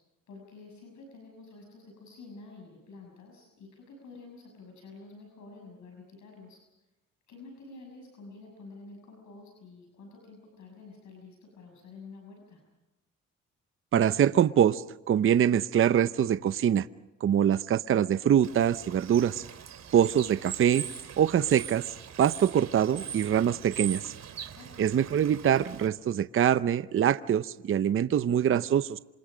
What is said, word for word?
porque siempre tenemos restos de cocina y de plantas y creo que podríamos aprovecharlos mejor en lugar de tirarlos. ¿Qué materiales conviene poner en el compost y cuánto tiempo tarda en estar listo para usar en una huerta? Para hacer compost, conviene mezclar restos de cocina, como las cáscaras de frutas y verduras, pozos de café, hojas secas, pasto cortado y ramas pequeñas. Es mejor evitar restos de carne, lácteos y alimentos muy grasosos,